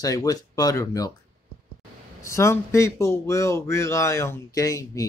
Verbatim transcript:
say with buttermilk. Some people will rely on game meat.